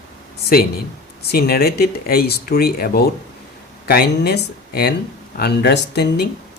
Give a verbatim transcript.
Senin, she narrated a story about kindness and understanding